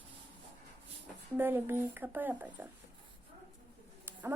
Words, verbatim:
Böyle bir kapa yapacağım.